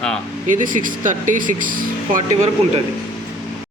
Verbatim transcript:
ఇది six thirty six forty వరకు ఉంటుంది.